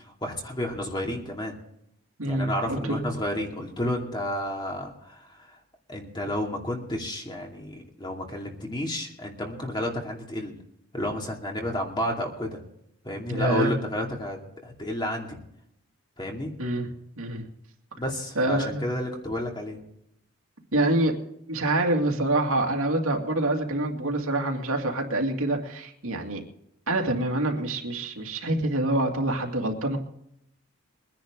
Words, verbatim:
واحد صاحبي واحنا صغيرين كمان، يعني انا امم اعرفه من واحنا قلت صغيرين. قلت له انت انت لو ما كنتش يعني لو ما كلمتنيش انت ممكن غلاوتك عندي تقل، اللي هو مثلا احنا هنبعد عن بعض او كده، فاهمني؟ لا اقول له انت ياه. غلاوتك هت- هتقل عندي، فاهمني؟ امم امم بس فعشان كده ده اللي كنت بقول لك عليه. يعني مش عارف بصراحة. أنا برضه برضه عايز أكلمك بكل صراحة. أنا مش عارف لو حد قال لي كده يعني. أنا تمام. أنا مش مش مش حتة اللي هو أطلع حد غلطان